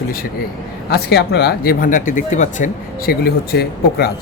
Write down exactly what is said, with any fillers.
পুলিশের এই আজকে আপনারা যে ভান্ডারটি দেখতে পাচ্ছেন সেগুলি হচ্ছে পোকরাজ।